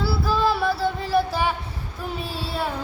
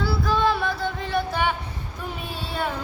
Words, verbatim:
তুমি